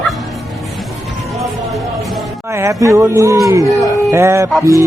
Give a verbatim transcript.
Happy Holi! Happy